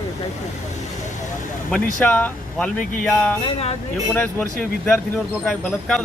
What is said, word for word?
मनीषा वाल्मिकी या एकोणीस वर्षीय विद्यार्थिनीवर जो काही बलात्कार